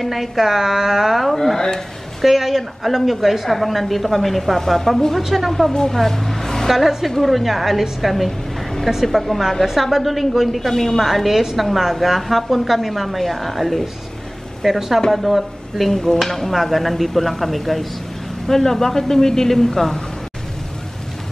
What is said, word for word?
Na ikaw. Right. Kaya yan, alam nyo guys, habang nandito kami ni Papa, pabuhat siya ng pabuhat. Kala siguro niya alis kami. Kasi pag umaga, Sabado, Linggo, hindi kami umaalis ng maga. Hapon kami mamaya aalis. Pero Sabado at Linggo ng umaga, nandito lang kami guys. Wala, bakit dumidilim ka?